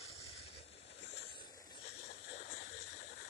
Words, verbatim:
(no speech)